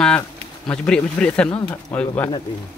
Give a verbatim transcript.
mà mà chỉ biết mà chỉ biết thân nó rồi bạn